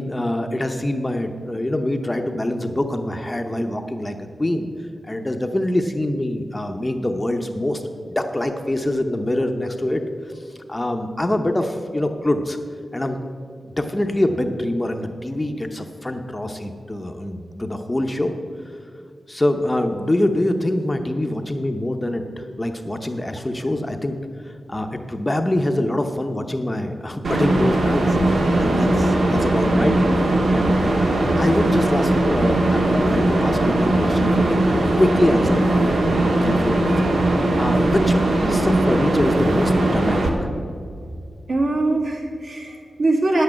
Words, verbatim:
Uh, it has seen my, uh, you know, me try to balance a book on my head while walking like a queen, and it has definitely seen me uh, make the world's most duck-like faces in the mirror next to it. Um, I'm a bit of, you know, klutz, and I'm definitely a big dreamer, and the T V gets a front row seat to, to the whole show. So, uh, do you do you think my T V watching me more than it likes watching the actual shows? I think uh, it probably has a lot of fun watching my button nose dance, and that's that's about right. And I would just last uh, like to ask you one question. If you can quickly answer. Thank you very much. Uh, which piece of furniture is the most dramatic? Um, before